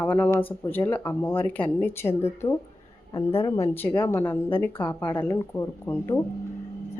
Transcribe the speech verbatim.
శ్రావణమాస పూజలు అమ్మవారికి అన్నీ చెందుతూ అందరూ మంచిగా మనందరినీ కాపాడాలని కోరుకుంటూ